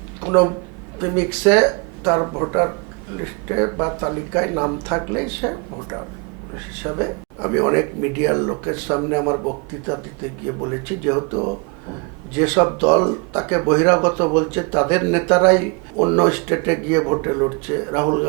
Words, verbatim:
কোনো প্রিমিক্সে তার ভোটার লিস্টে বা তালিকায় নাম থাকলেই সে ভোটার হিসাবে। আমি অনেক মিডিয়ার লোকের সামনে আমার বক্তৃতা দিতে গিয়ে বলেছি, যেহেতু যেসব দল তাকে বহিরাগত বলছে তাদের নেতারাই অন্য স্টেটে গিয়ে ভোটে লড়ছে, রাহুল